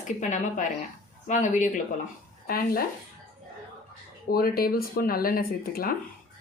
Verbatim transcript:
Skip பண்ணாமல் பாருங்கள். வாங்க வீடியோக்குள்ளே போகலாம். பேனில் ஒரு டேபிள் ஸ்பூன் நல்லெண்ணெய் சேர்த்துக்கலாம்.